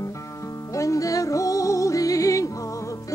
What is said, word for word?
When they're rolling